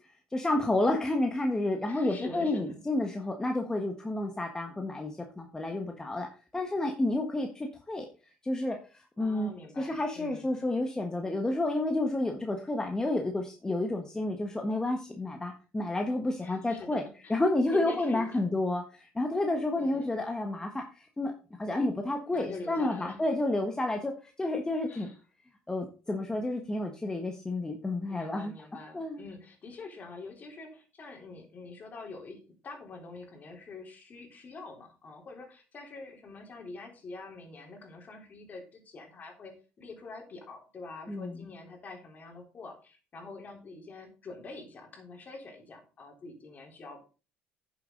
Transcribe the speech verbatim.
就上头了，看着看着也，然后也不会是的是的。理性的时候，那就会就冲动下单，会买一些可能回来用不着的。但是呢，你又可以去退，就是哦，嗯，明白，其实还是嗯。就是说有选择的。有的时候因为就是说有这个退吧，你又有一个有一种心理，就是说没关系，买吧，买来之后不喜欢再是的，退，然后你就对，又会买很多，然后退的时候你又觉得哎呀麻烦，那么好像也不太贵，然后就留算了吧，下来了。对，就留下来，就就是就是挺，呃，怎么说，就是挺有趣的一个心理动态明白吧。明白，嗯，的确是哈，尤其是像你你说到有一大部分东西肯定是需需要嘛，啊，或者说像是什么像李佳琦啊，每年的可能双十一的之前，他还会列出来表儿，对吧？说今嗯。年他带什么样的货，然后让自己先准备一下，看看筛选一下，啊，自己今年需要